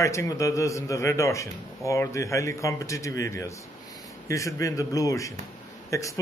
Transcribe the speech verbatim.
fighting with others in the red ocean or the highly competitive areas. You should be in the blue ocean. Explore